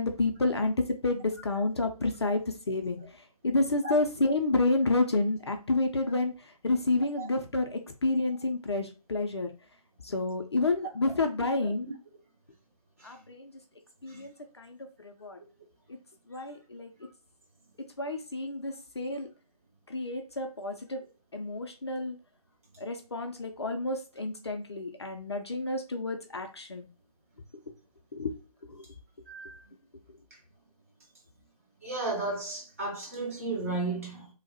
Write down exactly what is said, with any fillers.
when the people anticipate discounts or perceive the saving. This is the same brain region activated when receiving a gift or experiencing pres- pleasure. So even before buying, our brain just experience a kind of reward. It's why like it's it's why seeing this sale creates a positive emotional response like almost instantly and nudging us towards action. Yeah, that's absolutely right.